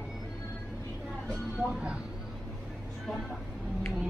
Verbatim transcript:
Stop. Stop.